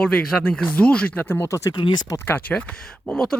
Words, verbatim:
Żadnych zużyć na tym motocyklu nie spotkacie, bo motor